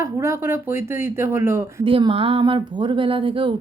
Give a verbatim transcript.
হুড়া করে পইতে দিতে হলো। দিয়ে মা আমার ভোরবেলা থেকে